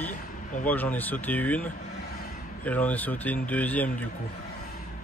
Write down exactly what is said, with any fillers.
On voit que j'en ai sauté une et j'en ai sauté une deuxième du coup.